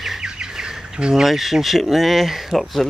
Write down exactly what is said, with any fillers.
relationship there. Lots of